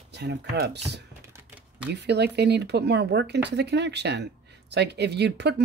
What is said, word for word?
Ten of Cups. You feel like they need to put more work into the connection. It's like if you'd put